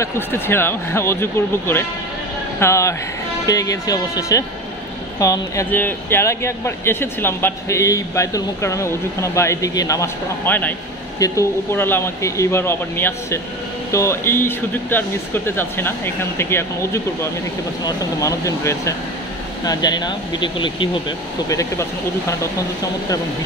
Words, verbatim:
খুঁজতেছিলাম অজু করবো করে, আর পেয়ে গেছি অবশেষে। কারণ যে এর আগে একবার এসেছিলাম, বাট এই বাইতুল মুকাররমে অজুখানা বা এদিকে নামাজ পড়া হয় নাই, যেহেতু উপরওয়ালা আমাকে এইবারও আবার নিয়ে আসছে। তো এই সুযোগটা আর মিস করতে চাচ্ছি না, এখান থেকে এখন অজু করবো। আমি দেখতে পাচ্ছি অসংখ্য মানুষজন রয়েছে, জানি না ভিডিও করলে কী হবে। তো দেখতে পাচ্ছেন অজুখানাটা অত্যন্ত চমৎকার এবং